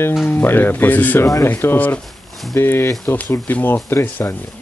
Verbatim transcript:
Vale, el, el productor de estos últimos tres años.